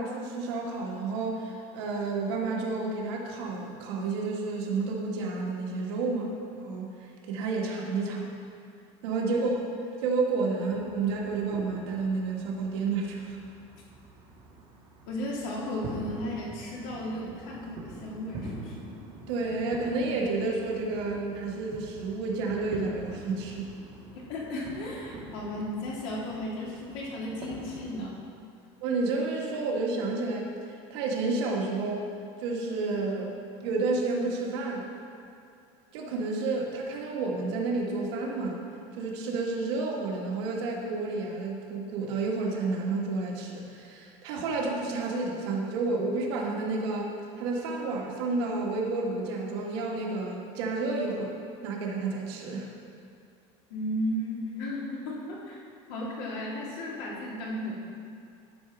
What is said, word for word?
出去烧烤，然后呃，爸妈就给他烤烤一些就是什么都不加的那些肉嘛，然后给他也尝一尝，然后结果结果果然我们家狗就把我妈带到那个烧烤店那去了。我觉得小狗可能它也吃到了那种炭烤的香味，是不是？对，可能也觉得说这个还是食物加热一点好吃。好吧，你家小狗还真是非常的精致呢。哇，你这么一说我就想起来，它以前小时候就是有一段时间不吃饭，就可能是它看到我们在那里做饭嘛，就是吃的是热乎的，然后要在锅里啊鼓鼓捣一会儿才拿上桌来吃。他后来就不吃他自己的饭，就我我必须把他的那个他的饭碗放到微波炉，假装要那个加热一会儿，拿给他他才吃。嗯，好可爱，他是不是把自己当人？